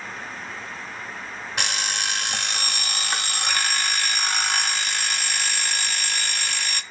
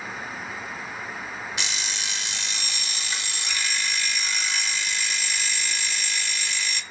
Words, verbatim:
(no speech)